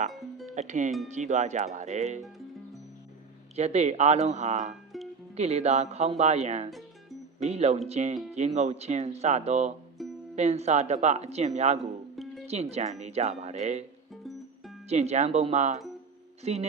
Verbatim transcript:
အထင်ကြီးသွားကြပါတယ်။ယသိအားလုံးဟာကိလေသာခေါင်းပါရန်မိလုံခြင်းရင်ငုတ်ခြင်းစသောပင်စာတပအကျင့်များကိုကျင့်ကြံနေကြပါတယ်။ကျင့်ကြံပုံမှာစီ